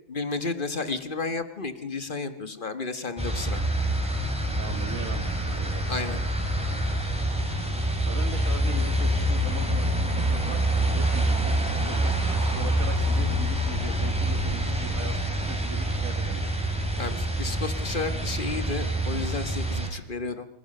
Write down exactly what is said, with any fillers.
Bilmece mesela ilkini ben yaptım ya, ikinciyi sen yapıyorsun abi. Bir de sende o sıra. Tamam, dinliyorum. Aynen. Sorun da şöyle bir şey çıktığı zaman bakarak size bir yani Viskos taşarak dışı iyiydi. O yüzden sekiz buçuk veriyorum.